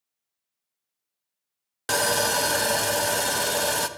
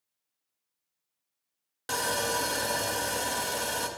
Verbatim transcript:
(no speech)